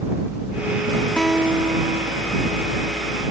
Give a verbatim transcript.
(no speech)